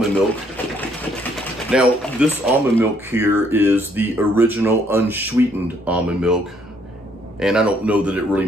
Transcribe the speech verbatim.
almond milk. Now, this almond milk here is the original unsweetened almond milk, and I don't know that it really